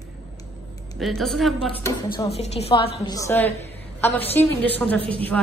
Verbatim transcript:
But it doesn't have much difference on fifty-five hundred, so I'm assuming this one's a fifty-five.